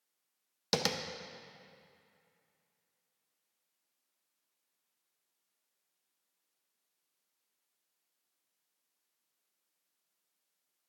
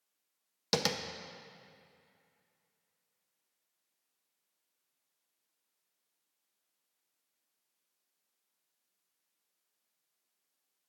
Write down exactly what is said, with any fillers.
(no speech)